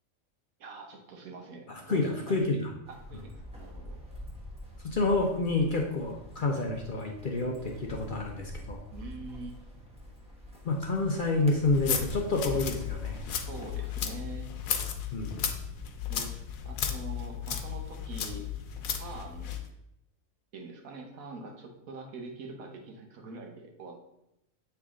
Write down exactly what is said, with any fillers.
いやー、ちょっとすいません。あ、福井だ、福井県だ。あ、福井県です。そっちの方に結構関西の人は行ってるよって聞いたことあるんですけど、うーん、まあ、関西に住んでるとちょっと遠いですよね。そうですね。うん。で、あと、まあ、その時、ターンっていうんですかね、ターンがちょっとだけできるかできないかぐらいで終わっ